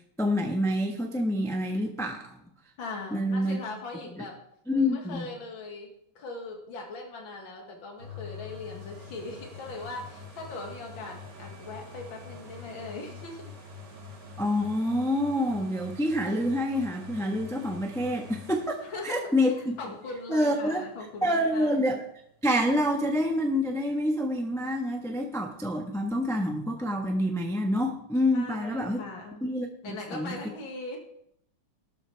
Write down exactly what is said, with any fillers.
ตรงไหนไหมเขาจะมีอะไรหรือเปล่าค่ะมันมันนั่นสิคะเพราะหญิงแบบอืหญิงไม่เคยเลมยคืออยากเล่นมานานแล้วแต่ก็ไม่เคยได้เรียนสักทีก็เลยว่าถ้าเกิดว่ามีโอกาสอาจแวะไปแป๊บนึงได้ไหมเอ่ยอ๋อเดี๋ยวพี่หาลือให้หาคือหาลือเจ้าของประเทศเน็ตขอบคุณเออเลยค่ะขอบคุณเออมากค่ะเดี๋ยวแผนเราจะได้มันจะได้ไม่สวิงมากนะจะได้ตอบโจทย์ความต้องการของพวกเรากันดีไหมอ่ะเนาะอืมได้ไปแล้วแบบเฮ้ยค่ะเต็มที่เลยไหนๆก็สี่อาทิตย์ ไปทั้งที